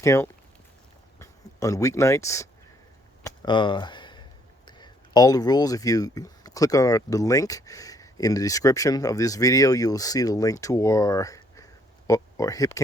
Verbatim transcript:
discount on weeknights. Uh, all the rules, if you click on our, the link in the description of this video, you'll see the link to our or, or Hipcamp